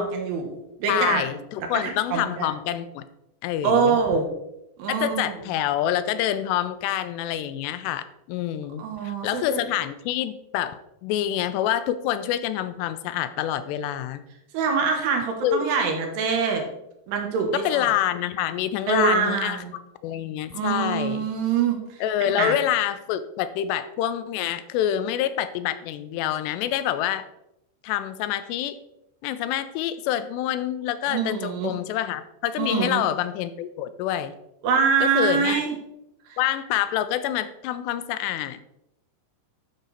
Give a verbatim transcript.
กันอยู่ด้วใชยกั่ นทุกแล้วคก็นทต้องำพร้อทมำพกัร้อน มกันหมด เอโอ้อ อืก็จะมจัดแถวแล้วก็เดินพร้อมกันอะไรอย่างเงี้ยค่ะ อืม อ๋อ แล้วซึ่งคือสถานที่แบบดีไง เพราะว่าทุกคนช่วยกันทำความสะอาดตลอดเวลา แสดงว่าอาคารเขาก็คือต้องใหญ่นะเจ้บรรจุก็ได้เป็นลานนะคะ มีทั้งเป็นลาลานทั้งอาคารอะไรอย่างเงี้ย อืใช่ มเออ แล้วอ่ะเวลาฝึกปฏิบัติพวกเนี้ย คือไม่ได้ปฏิบัติอย่างเดียวนะ ไม่ได้แบบว่าทำสมาธินั่งสมาธิสวดมนต์แล้วก็อืเดินจงกรมใช่ป่ะคะเขาจะอืมีให้เราอะมบำเพ็ญประโยชน์ด้วย ว้าก็คือเนี่ย ยว่างปั๊บเราก็จะมาทำความสะอาด